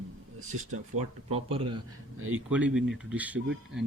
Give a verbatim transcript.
system, what proper uh, equally we need to distribute, and